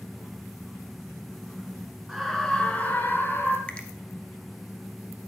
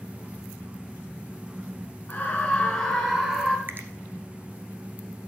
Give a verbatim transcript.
(no speech)